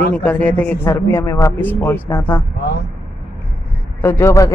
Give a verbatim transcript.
निकल रहे थे कि घर भी हमें वापस पहुंचना था। तो जो